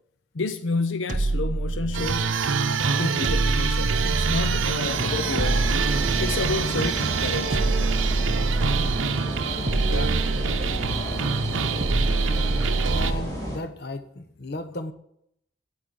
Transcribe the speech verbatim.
This music and slow motion shows acting determination. It's not uh, about love, it's about showing courage. That I love the